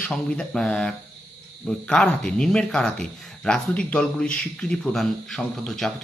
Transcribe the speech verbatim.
সংবিধান কার হাতে, নিম্নের কার হাতে রাজনৈতিক দলগুলির স্বীকৃতি প্রদান সংক্রান্ত চাপিত